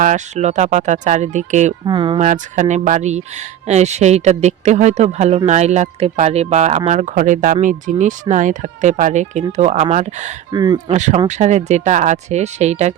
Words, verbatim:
ঘাস লতা পাতা চারিদিকে, মাঝখানে বাড়ি, সেইটা দেখতে হয়তো ভালো নাই লাগতে পারে বা আমার ঘরে দামি জিনিস নাই থাকতে পারে, কিন্তু আমার সংসারে যেটা আছে সেইটা